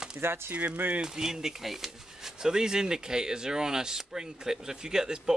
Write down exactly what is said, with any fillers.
is actually remove the indicators. So these indicators are on a spring clip. So if you get this box